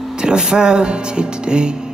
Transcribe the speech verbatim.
till I felt it today.